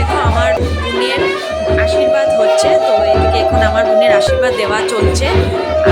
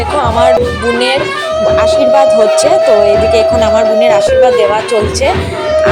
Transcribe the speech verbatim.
দেখো আমার বোনের আশীর্বাদ হচ্ছে, তো এদিকে এখন আমার বোনের আশীর্বাদ দেওয়া চলছে।